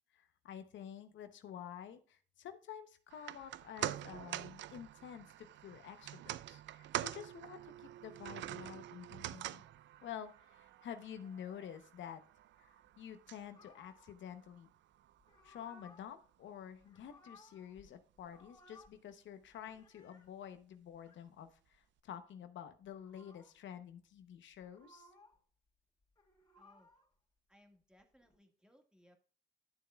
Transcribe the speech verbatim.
I think that's why sometimes come off as um, intense to pure extroverts. They just want to keep the vibe loud and busy. Well, have you noticed that you tend to accidentally trauma dump or get too serious at parties just because you're trying to avoid the boredom of talking about the latest trending T V shows? Oh, I am definitely guilty of